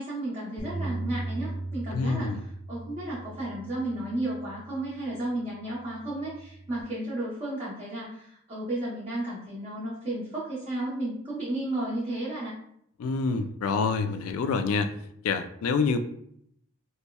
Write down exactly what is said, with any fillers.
xong mình cảm thấy rất là ngại nhá. Mình cảm giác là, Ừm. ờ, không biết là có phải là do mình nói nhiều quá không ấy, hay là do mình nhạt nhẽo quá không ấy, mà khiến cho đối phương cảm thấy là, ờ, bây giờ mình đang cảm thấy nó nó phiền phức hay sao ấy, mình cứ bị nghi ngờ như thế bạn ạ. Ừm, rồi, mình hiểu rồi nha. Chà, nếu như